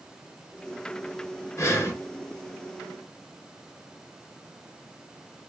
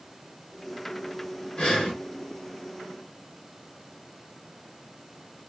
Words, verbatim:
(no speech)